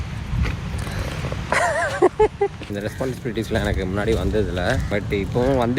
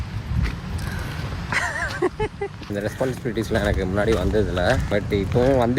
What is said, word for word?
இந்த ரெஸ்பான்சிபிலிட்டிஸ்லாம் எனக்கு முன்னாடி வந்ததில்லை. பட் இப்போவும் வந்து